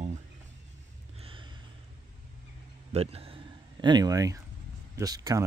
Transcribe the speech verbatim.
But anyway, just kind of